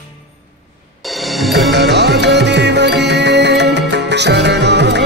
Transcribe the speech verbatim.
गणराज देवगे शरण